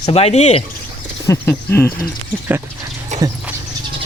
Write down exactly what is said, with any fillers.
สบายดี